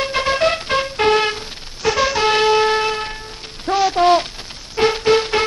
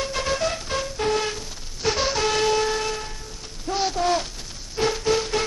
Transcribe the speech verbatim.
ショート